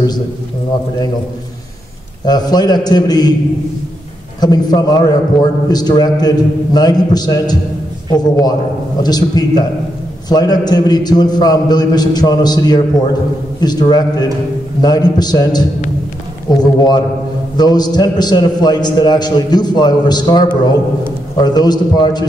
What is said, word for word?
There's an awkward angle. Uh, flight activity coming from our airport is directed ninety percent over water. I'll just repeat that. Flight activity to and from Billy Bishop Toronto City Airport is directed ninety percent over water. Those ten percent of flights that actually do fly over Scarborough are those departures